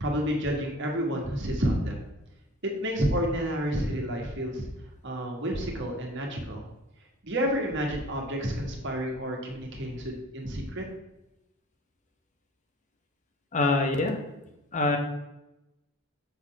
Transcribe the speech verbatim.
probably judging everyone who sits on them. It makes ordinary city life feels uh, whimsical and magical. Do you ever imagine objects conspiring or communicating to, in secret? Uh, yeah. Uh,